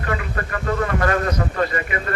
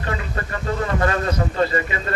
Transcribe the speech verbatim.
ಕೊಂಡಿರ್ತಕ್ಕಂಥದ್ದು ನಮ್ಮೆಲ್ಲರಿಗೂ ಸಂತೋಷ. ಯಾಕೆಂದ್ರೆ